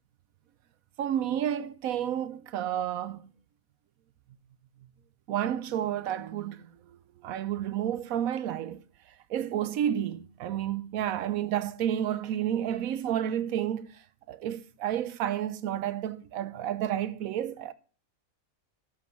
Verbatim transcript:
For me, I think uh, one chore that would I would remove from my life is O C D. I mean, yeah, I mean dusting or cleaning every small little thing. uh, If I find it's not at the at, at the right place,